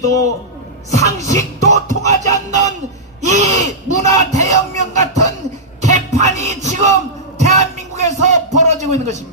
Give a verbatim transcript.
또 상식도 통하지 않는 이 문화 대혁명 같은 개판이 지금 대한민국에서 벌어지고 있는 것입니다.